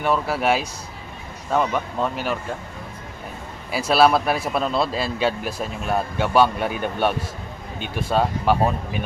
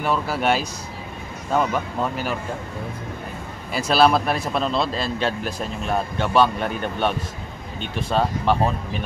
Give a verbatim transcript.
Minorca guys, tama ba? Mount Minorca. And, and salamat na rin sa panonood and God bless sa inyong lahat. Gabang Larida Vlogs dito sa Mahon Minorca.